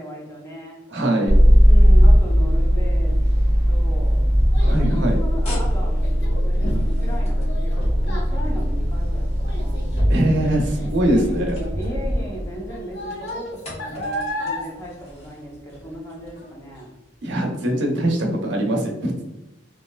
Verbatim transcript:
割とね。はい。うん、あとノルウェーと。はいはい。あとはウクライナが強い。ウクライナもにかいぐらい。えー、すごいですね。いえいえ、全然別にそこそこ全然大したことないんですけど、そんな感じですかね。いや、全然大したことありますよ。